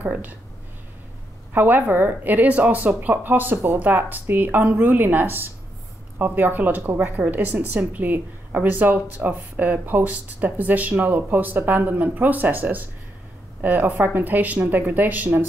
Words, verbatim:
record. However, it is also possible that the unruliness of the archaeological record isn't simply a result of uh, post-depositional or post-abandonment processes uh, of fragmentation and degradation and